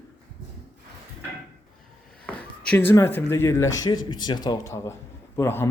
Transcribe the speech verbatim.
İkinci mərtəbədə yerləşir üç yataq otağı. Bura